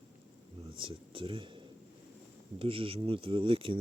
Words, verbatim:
двадцять три. Дуже жмут великий.